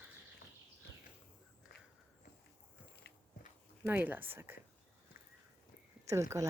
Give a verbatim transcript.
No i lasek. Tylko lasek.